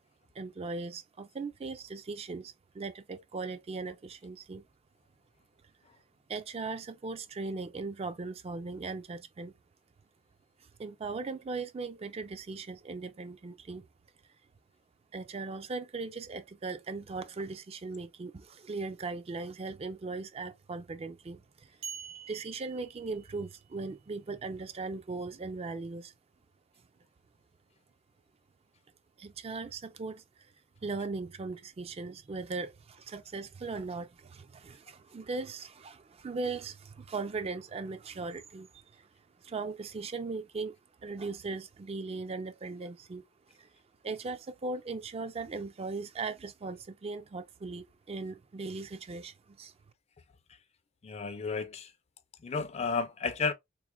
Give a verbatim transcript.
Employees often face decisions that affect quality and efficiency. H R supports training in problem solving and judgment. Empowered employees make better decisions independently. H R also encourages ethical and thoughtful decision making. Clear guidelines help employees act confidently. Decision making improves when people understand goals and values. H R supports learning from decisions, whether successful or not. This builds confidence and maturity. Strong decision making reduces delays and dependency. H R support ensures that employees act responsibly and thoughtfully in daily situations. Yeah, you're right. You know, um, H R